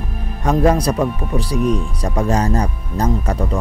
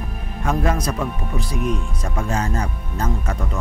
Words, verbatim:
hanggang sa pagpupursigi sa paghahanap ng katotohanan.